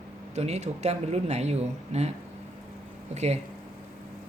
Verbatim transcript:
ตัวนี้ถูกแต้มเป็นรุ่นไหนอยู่นะโอเค